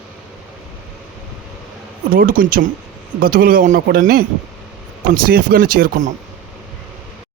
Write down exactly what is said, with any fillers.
Road కొంచెం గతుకులుగా ఉన్నా కూడా కొంచెం సేఫ్గానే చేరుకున్నాం.